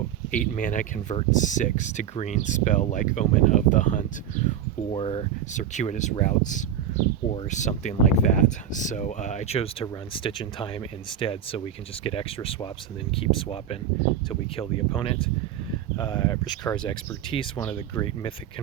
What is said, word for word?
eight mana converts six to green spell like Omen of the Hunt or Circuitous Routes or something like that. So uh, I chose to run Stitch in Time instead, so we can just get extra swaps and then keep swapping until we kill the opponent. Uh, Rishkar's Expertise, one of the great mythic